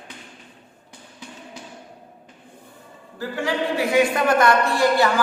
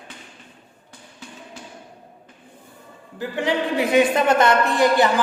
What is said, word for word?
विपणन की विशेषता बताती है कि हम